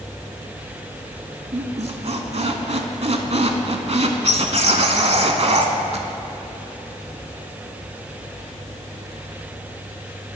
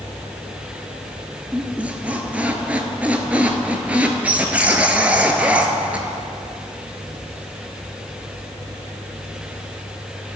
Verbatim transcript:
(no speech)